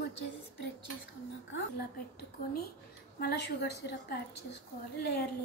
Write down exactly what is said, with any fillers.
వచ్చేసి స్ప్రెడ్ చేసుకున్నాక ఇలా పెట్టుకొని మళ్ళీ షుగర్ సిరప్ యాడ్ చేసుకోవాలి లేయర్